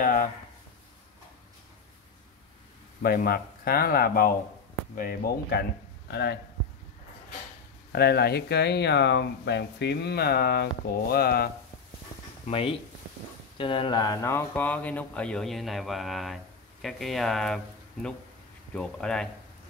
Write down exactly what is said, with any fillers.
bề mặt khá là bầu về bốn cạnh. Ở đây ở đây là thiết kế uh, bàn phím uh, của uh, Mỹ, cho nên là nó có cái nút ở giữa như thế này và các cái uh, nút chuột ở đây.